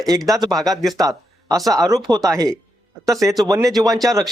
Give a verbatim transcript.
एकदाच भागात दिसतात असा आरोप होत आहे. तसेच वन्यजीवांच्या रक्षणासाठी